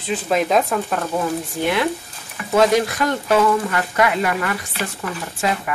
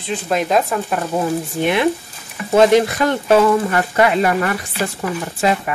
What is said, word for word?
جوج بيضات غنطربوهم مزيان وغادي نخلطوهم هكا على نار خصها تكون مرتفعه.